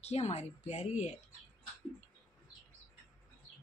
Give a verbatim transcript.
कि हमारी प्यारी है।